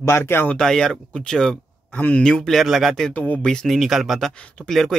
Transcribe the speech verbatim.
बार क्या होता है यार, कुछ हम न्यू प्लेयर लगाते हैं तो वो बेस नहीं निकाल पाता, तो प्लेयर को